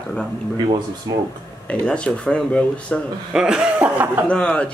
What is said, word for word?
around me, bro. He wants some smoke. Hey, that's your friend, bro. What's up? Hey, nah.